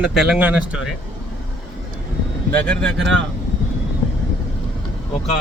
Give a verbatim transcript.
Telangana story దగ్గర దగ్గర ఒక